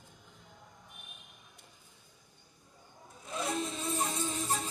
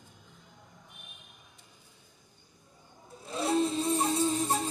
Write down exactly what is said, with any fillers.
(no speech)